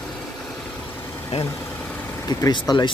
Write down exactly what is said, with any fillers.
Ayan, i-crystallize